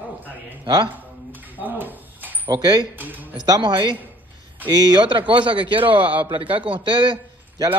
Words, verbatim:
Está bien. ¿Ah? Vamos. Ok, estamos ahí. Y otra cosa que quiero platicar con ustedes.